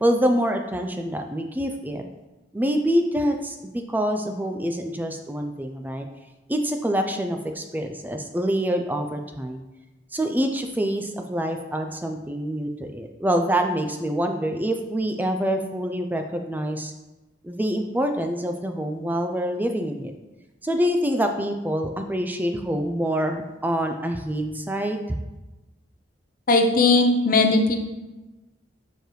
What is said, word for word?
Well, the more attention that we give it, maybe that's because home isn't just one thing, right? It's a collection of experiences layered over time. So each phase of life adds something new to it. Well, that makes me wonder if we ever fully recognize the importance of the home while we're living in it. So, do you think that people appreciate home more on a hate side? I think many people